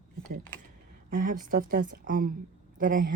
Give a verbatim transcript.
I have stuff that's um that I